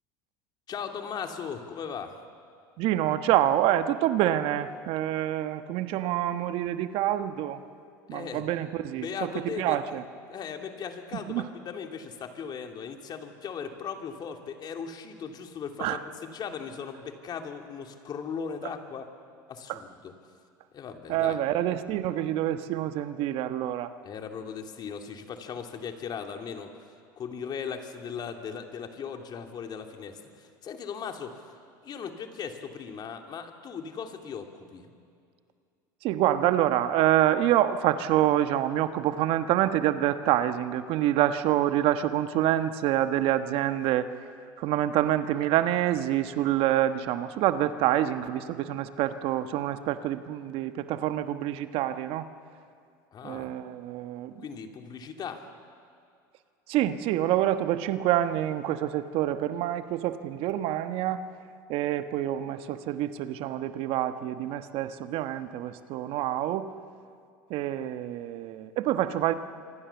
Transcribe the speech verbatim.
Ciao Tommaso, come va? Gino, ciao, eh, tutto bene? Eh, cominciamo a morire di caldo, ma va bene Eh, così, so che beato ti te che... piace. Eh, a me piace il caldo, ma qui da me invece sta piovendo. È iniziato a piovere proprio forte. Ero uscito giusto per fare una passeggiata e mi sono beccato uno scrollone d'acqua assurdo. E vabbè, Eh, dai, vabbè, era destino che ci dovessimo sentire allora. era proprio destino. Sì, ci facciamo sta chiacchierata, almeno con il relax della, della- della pioggia fuori dalla finestra. Senti Tommaso, io non ti ho chiesto prima, ma tu di cosa ti occupi? Sì, guarda, allora, eh, io faccio, diciamo, mi occupo fondamentalmente di advertising, quindi lascio- rilascio consulenze a delle aziende fondamentalmente milanesi sul, eh, diciamo, sull'advertising, visto che sono esperto, sono un esperto di, pu- di piattaforme pubblicitarie, no? Ah, Eh, quindi pubblicità. Sì, sì, ho lavorato per cinque anni in questo settore per Microsoft in Germania e poi ho messo al servizio, diciamo, dei privati e di me stesso ovviamente questo know-how e, e poi faccio vari